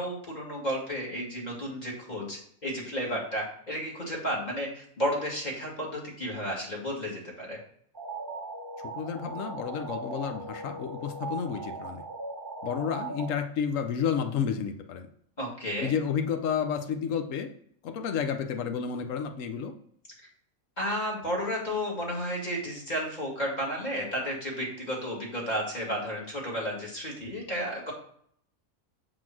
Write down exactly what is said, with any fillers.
পুরোনো গল্পে এই যে নতুন যে খোঁজ, এই যে ফ্লেভারটা, এটা কি খুঁজে পান? মানে বড়দের শেখার পদ্ধতি কিভাবে আসলে বদলে যেতে পারে? ছোটদের ভাবনা বড়দের গল্প বলার ভাষা ও উপস্থাপনেও বৈচিত্র্য আনে। বড়রা ইন্টারেক্টিভ বা ভিজুয়াল মাধ্যম বেছে নিতে পারেন। ওকে। নিজের অভিজ্ঞতা বা স্মৃতিগল্পে কতটা জায়গা পেতে পারে বলে মনে করেন আপনি এগুলো? আ বড়রা তো মনে হয় যে ডিজিটাল ফোক আর্ট বানালে তাদের যে ব্যক্তিগত অভিজ্ঞতা আছে বা ধরেন ছোটবেলার যে স্মৃতি এটা